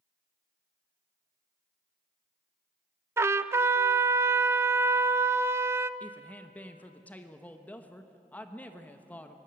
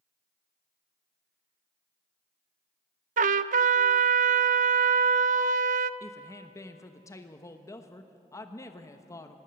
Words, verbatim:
If it hadn't been for the tale of Old Duffer, I'd never have thought of